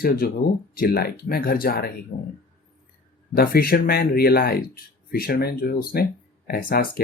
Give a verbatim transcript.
जो है वो चिल्लाई कि मैं घर जा रही हूँ। द फिशरमैन रियलाइज्ड, फिशरमैन जो है उसने एहसास किया